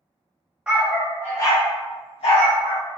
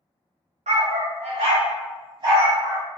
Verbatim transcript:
(no speech)